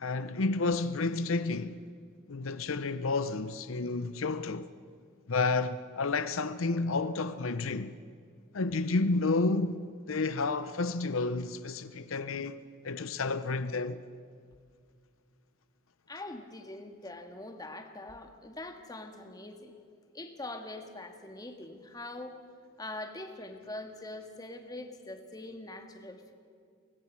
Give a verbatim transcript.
And it was breathtaking. The cherry blossoms in Kyoto were uh, like something out of my dream. And did you know they have festivals specifically uh, to celebrate them? I didn't uh, know that. Uh, that sounds amazing. It's always fascinating how uh, different cultures celebrate the same natural.